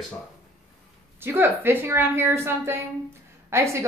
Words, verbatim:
It's not. Do you go out fishing around here or something? I used to go